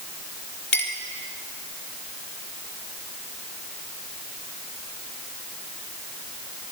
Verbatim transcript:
(no speech)